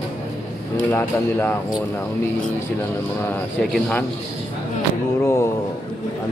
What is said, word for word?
Nilulatan nila ako na humihingi sila ng mga second hand. Siguro